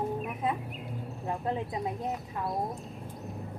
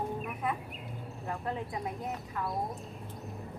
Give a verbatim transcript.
นะคะเราก็เลยจะมาแยกเขา